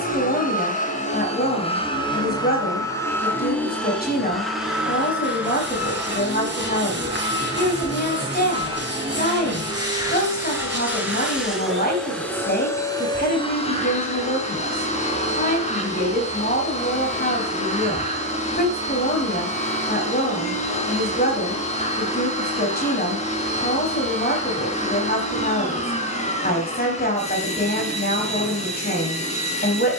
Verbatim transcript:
Colombia, at Rome, and his brother, the Duke of Strachino, are also remarkable for their hospitality. Here's a man dead, dying. Don't stop to talk of money or the life of its sake. The pedigree begins with workers. Time can be dated from all the royal houses of Europe. Prince Colombia, at Rome, and his brother, the Duke of Strachino, are also remarkable for their hospitalities. I was sent out by the band now holding the train, and witnessed